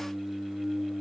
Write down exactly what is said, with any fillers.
(no speech)